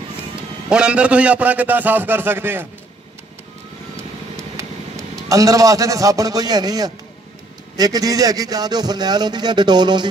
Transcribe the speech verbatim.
ਹੁਣ ਅੰਦਰ ਤੁਸੀਂ ਆਪਣਾ ਕਿੱਦਾਂ ਸਾਫ਼ ਕਰ ਸਕਦੇ ਆ? ਅੰਦਰ ਵਾਸਤੇ ਤੇ ਸਾਬਣ ਕੋਈ ਹੈ ਨਹੀਂ ਆ। ਇੱਕ ਚੀਜ਼ ਹੈ ਕਿ ਜਾਂ ਤੇ ਉਹ ਫਰਨੈਲ ਆਉਂਦੀ ਜਾਂ ਡਟੋਲ ਆਉਂਦੀ।